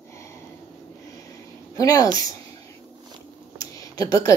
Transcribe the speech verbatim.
Who knows? The book of